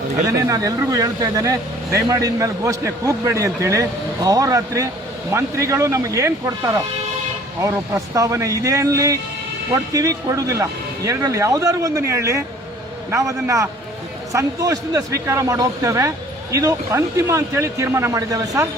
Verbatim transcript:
ಅದನ್ನೇ ನಾನು ಎಲ್ರಿಗೂ ಹೇಳ್ತಾ ಇದ್ದೇನೆ, ದಯಮಾಡಿ ಇನ್ಮೇಲೆ ಘೋಷಣೆ ಕೂಗಬೇಡಿ ಅಂತೇಳಿ. ಅಹೋರಾತ್ರಿ ಮಂತ್ರಿಗಳು ನಮಗೇನು ಕೊಡ್ತಾರೋ ಅವರು ಪ್ರಸ್ತಾವನೆ ಇದೇನಲ್ಲಿ ಕೊಡ್ತೀವಿ, ಕೊಡುವುದಿಲ್ಲ, ಎರಡರಲ್ಲಿ ಯಾವುದಾದ್ರು ಒಂದನ್ನು ಹೇಳಿ ನಾವು ಅದನ್ನು ಸಂತೋಷದಿಂದ ಸ್ವೀಕಾರ ಮಾಡಿ ಹೋಗ್ತೇವೆ. ಇದು ಅಂತಿಮ ಅಂತೇಳಿ ತೀರ್ಮಾನ ಮಾಡಿದ್ದೇವೆ ಸರ್.